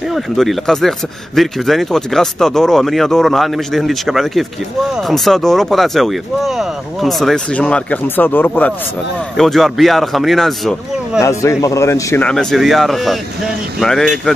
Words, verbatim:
ايوا الحمد لله. قصدي دير كبداني تغتكغا ستة دورو ثمانية دورو نهار ماشي داير ندير تشكا بعدا كيف كيف خمسة دورو بوطا تاوير خمسة داير سيج ماركه خمسة دورو بوطا تصغر. ايوا ديال ربي يا رخا منين هزو هزو ما غادي نمشي نعم سيدي يا رخا ما عليك.